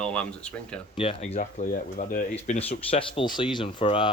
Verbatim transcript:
all lambs at Springtown. Yeah, exactly. Yeah, we've had a, it's been a successful season for our